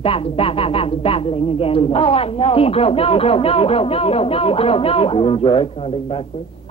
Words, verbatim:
Babbling, babbling, babbling again. Oh, I know. He broke it, he broke it, he broke it, he broke it, he broke it. Do you enjoy counting backwards?